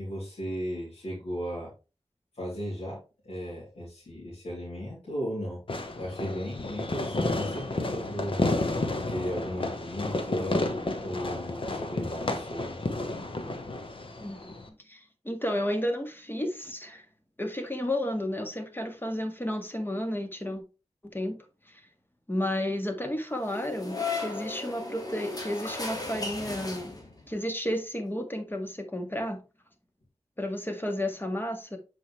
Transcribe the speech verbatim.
E você chegou a fazer já é, esse, esse alimento ou não? Eu achei bem bem interessante. Você ter alguma dica ou saber mais sobre? Uhum. Então, eu ainda não fiz. Eu fico enrolando, né? Eu sempre quero fazer um final de semana e tirar um tempo. Mas até me falaram que existe uma prote... que existe uma farinha, que existe esse glúten para você comprar, para você fazer essa massa.